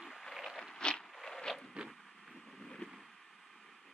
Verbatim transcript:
(no speech)